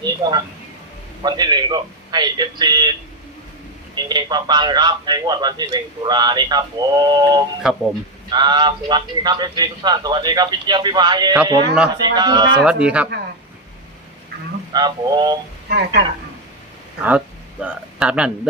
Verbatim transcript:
นี่ก็วันที่หนึ่งก็ให้เอฟซีเองๆฟังๆครับในงวดวันที่หนึ่งตุลานี้ครับผมครับผมครับสวัสดีครับเอฟซีทุกท่านสวัสดีครับพี่เจี๊ยบพี่วายครับผมเนาะสวัสดีครับครับผมค่ะค่ะเอาตามนั้น